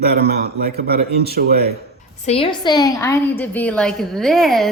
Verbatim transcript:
that amount, like about an inch away. So you're saying I need to be like this